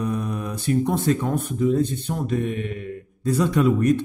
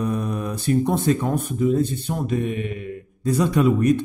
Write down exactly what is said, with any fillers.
c'est une conséquence de l'ingestion des, des alcaloïdes